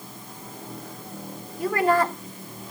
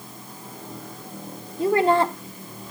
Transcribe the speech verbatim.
You were not